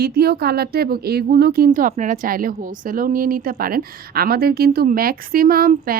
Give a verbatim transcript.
দ্বিতীয় কালারটা, এবং এগুলো কিন্তু আপনারা চাইলে হোলসেলেও নিয়ে নিতে পারেন। আমাদের কিন্তু ম্যাক্সিমাম